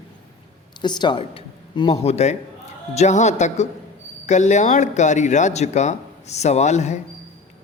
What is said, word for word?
Start. महोदय, जहाँ तक कल्याणकारी राज्य का सवाल है,